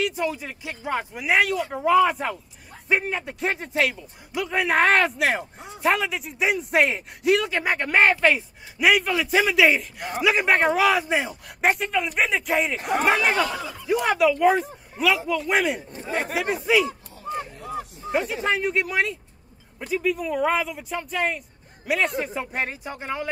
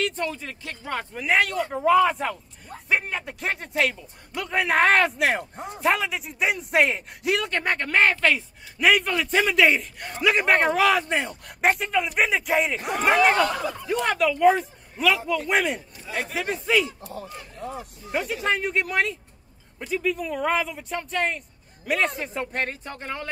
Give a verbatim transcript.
He told you to kick rocks, but now you at the Ross house, sitting at the kitchen table, looking in the eyes now. Tell her that you didn't say it. She looking back at mad face. Now you feel intimidated. Looking back at Ross now. That she feeling vindicated. My nigga, you have the worst luck with women. Exhibit C. Don't you claim you get money? But you beefing with Ross over chump change? Man, that shit's so petty. Talking all that.